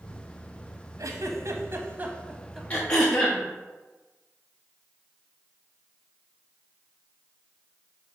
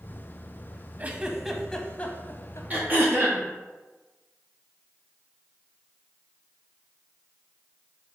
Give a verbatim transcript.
(no speech)